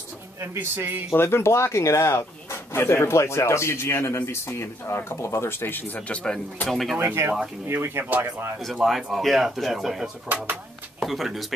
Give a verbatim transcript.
N B C. Well, they've been blocking it out. Yeah, every place like else. W G N and N B C and uh, a couple of other stations have just been filming it and then blocking it. Yeah, we can't block it live. Is it live? Oh, yeah, yeah there's that's no way. That's a problem. Can we put a newspaper?